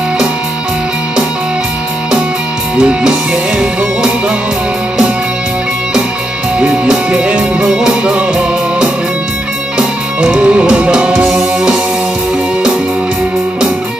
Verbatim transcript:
If you can't hold on, if you can't hold on, hold on.